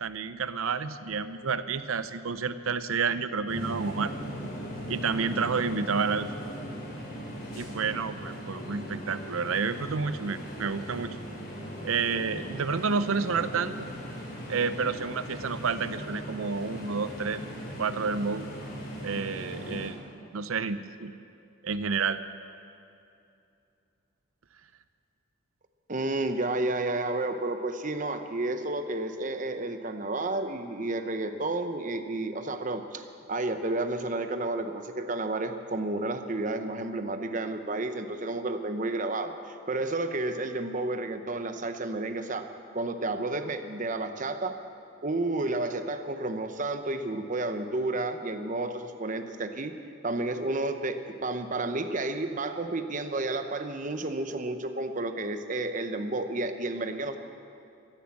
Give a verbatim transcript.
también en carnavales, llegan muchos artistas, hacen conciertos y tal. Ese año creo que vino Don Omar y también trajo de invitado al Alfa. Y fue, no, fue, fue un espectáculo, ¿verdad? Yo disfruto mucho, me, me gusta mucho. Eh, de pronto no suele sonar tanto, eh, pero si en una fiesta nos falta que suene como uno, dos, tres, cuatro del Dembow, eh, eh, no sé, en, en general. Mm, ya, ya, ya, ya veo, pero pues sí, no, aquí eso lo que es eh, eh, el carnaval y, y el reggaetón, y, y, o sea, perdón, ah, ya te voy a mencionar el carnaval, lo que pasa es que el carnaval es como una de las actividades más emblemáticas de mi país, entonces como que lo tengo ahí grabado, pero eso es lo que es el dembow, el reggaetón, la salsa, el merengue, o sea, cuando te hablo de, de la bachata, uy, la bachata con Romeo Santos y su grupo de aventura y algunos otros exponentes que aquí también es uno de, para, para mí que ahí va compitiendo allá a la par mucho, mucho, mucho con, con lo que es eh, el dembow y, y el merengue.